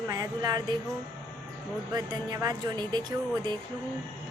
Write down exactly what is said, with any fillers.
माया दुलार देखो। बहुत बहुत धन्यवाद। जो नहीं देखे हो वो देख लूँ।